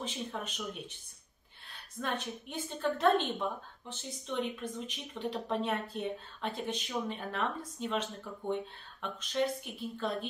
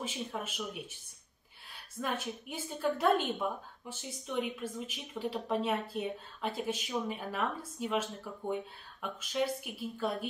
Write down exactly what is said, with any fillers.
очень хорошо лечится. Значит, если когда-либо в вашей истории прозвучит вот это понятие отягощенный анамнез, неважно какой, акушерский, гинекологический,